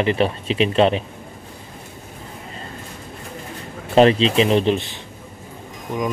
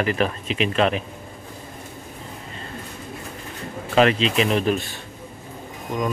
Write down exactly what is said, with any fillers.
Dito, chicken curry. Curry chicken noodles.